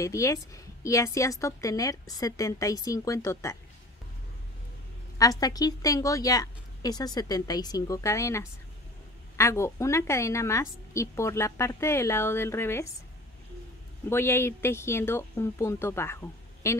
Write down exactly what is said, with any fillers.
de diez y así hasta obtener setenta y cinco en total. Hasta aquí tengo ya esas setenta y cinco cadenas. Hago una cadena más y por la parte del lado del revés voy a ir tejiendo un punto bajo. En